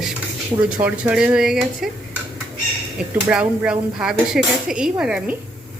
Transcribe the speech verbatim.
পুরো ঝরঝরে হয়ে গেছে, একটু ব্রাউন ব্রাউন ভাব এসে গেছে। এইবার আমি